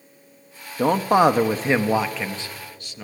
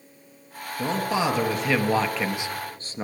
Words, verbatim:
Don't bother with him, Watkins.